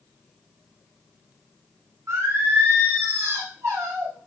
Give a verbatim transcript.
(no speech)